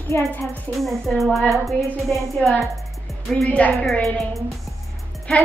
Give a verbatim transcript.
You guys have seen this in a while because we didn't do a redo. Redecorating.